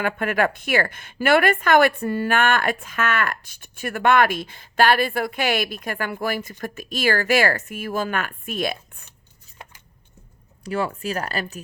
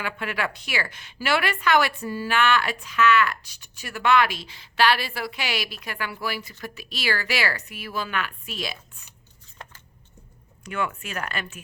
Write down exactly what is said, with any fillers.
going to put it up here. Notice how it's not attached to the body. That is okay because I'm going to put the ear there so you will not see it. You won't see that empty